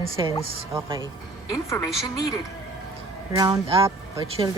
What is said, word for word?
Sense, okay. Information needed. Round up for children.